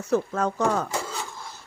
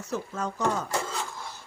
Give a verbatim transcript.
สุกเราก็